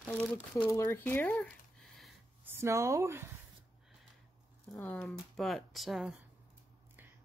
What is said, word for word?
a little cooler here. Snow. Um, but uh,